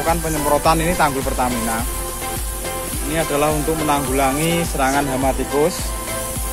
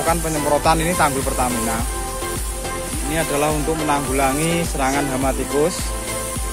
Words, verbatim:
Penyemprotan ini tanggul Pertamina. Ini adalah untuk menanggulangi serangan hama tikus.